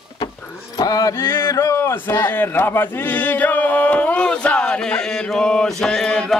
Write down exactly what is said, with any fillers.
사리로 세 라바지교 사리로 세 라